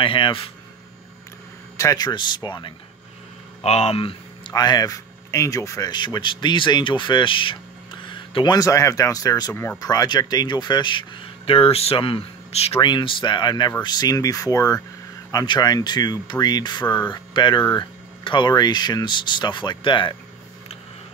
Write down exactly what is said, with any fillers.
I have tetras spawning. Um, I have angelfish, which these angelfish, the ones I have downstairs are more project angelfish. There are some strains that I've never seen before. I'm trying to breed for better colorations, stuff like that.